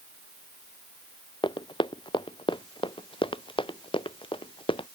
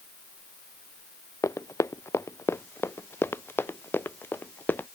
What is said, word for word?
(no speech)